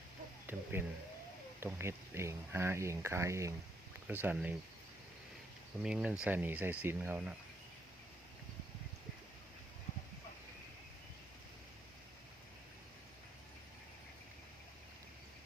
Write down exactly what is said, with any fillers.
จำเป็นต้องเฮ็ดเองหาเองขายเองเพราะสันนี่ก็มีเงินใส่หนีใส่สินเขานะ